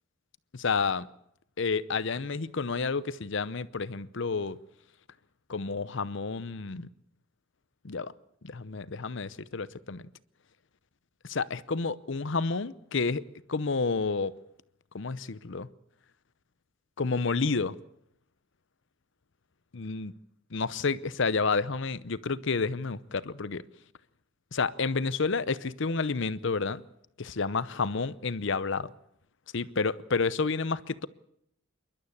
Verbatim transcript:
O sea, eh, allá en México no hay algo que se llame, por ejemplo, como jamón. Ya va, déjame, déjame decírtelo exactamente. O sea, es como un jamón que es como, ¿cómo decirlo? Como molido. Mm, No sé, o sea, ya va, déjame, yo creo que déjeme buscarlo, porque, o sea, en Venezuela existe un alimento, ¿verdad? Que se llama jamón endiablado, ¿sí? Pero, pero eso viene más que todo.